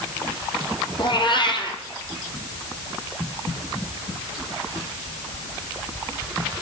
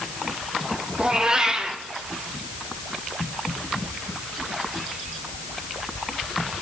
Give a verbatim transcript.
(no speech)